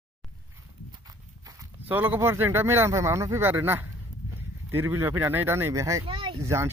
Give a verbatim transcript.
स' लोगोफोर जों दा मिरानिफ्राय माबानो फैबाय आरो ना धिरबिलनिफ्राय फैनानै दा नैबेहाय जान